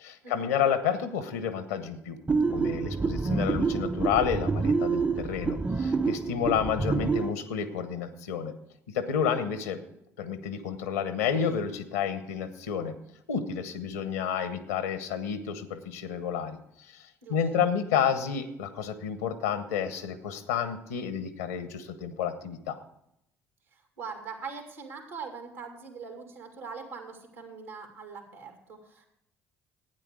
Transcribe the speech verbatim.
Camminare all'aperto può offrire vantaggi in più, come l'esposizione alla luce naturale e la varietà del terreno, che stimola maggiormente muscoli e coordinazione. Il tapirulano invece permette di controllare meglio velocità e inclinazione, utile se bisogna evitare salite o superfici regolari. In Giusto. entrambi i casi la cosa più importante è essere costanti e dedicare il giusto tempo all'attività. Guarda, hai accennato ai vantaggi della luce naturale quando si cammina all'aperto.